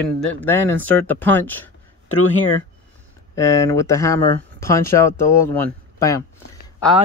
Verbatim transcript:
And then insert the punch through here, and with the hammer punch out the old one. Bam.